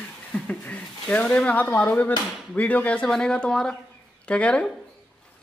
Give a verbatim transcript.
कैमरे में हाथ मारोगे फिर वीडियो कैसे बनेगा तुम्हारा? क्या कह रहे हो?